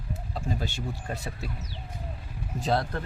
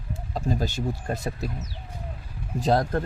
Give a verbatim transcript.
अपने वशीभूत कर सकते हैं। ज़्यादातर